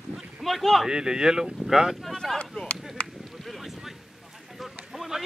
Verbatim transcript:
Allez, les yellow, quatre.